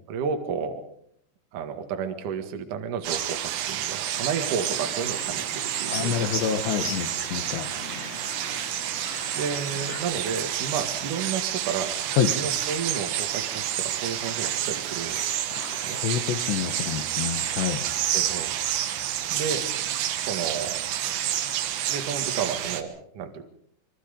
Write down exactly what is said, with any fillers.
これをこうあのお互いに共有するための情報発信がない方とかそういうのを感じてる。あ、なるほど、はい、でなので、まあ、いろんな人から、はい、みんなそういうのを紹介しますから、こういう話が来たりする。こういうことになってるんですね。はい。で、そので、その部下はその、なんていう